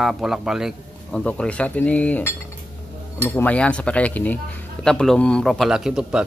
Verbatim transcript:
Bolak-balik untuk riset ini lumayan sampai kayak gini. Kita belum roba lagi untuk bagi